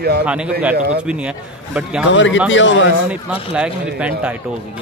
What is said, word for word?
खाने के बगैर तो कुछ भी नहीं है, बट यहाँ उन्होंने इतना खिलाया कि मेरी पैंट टाइट हो गई है।